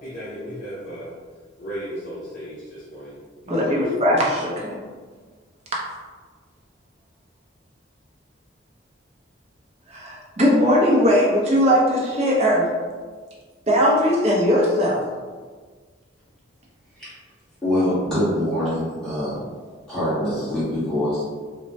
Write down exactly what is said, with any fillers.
Hey, Danny, we have uh, Ray on stage this morning. Oh, let me refresh. Okay. Good morning, Ray. Would you like to share boundaries in yourself? Well, good morning. Uh, pardon the sleepy voice.